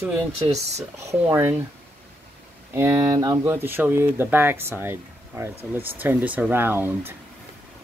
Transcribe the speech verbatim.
two inches horn, and I'm going to show you the back side. Alright, so let's turn this around.